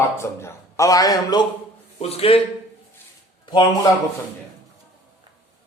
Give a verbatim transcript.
बात समझा। अब आए हम लोग उसके फॉर्मूला को समझे।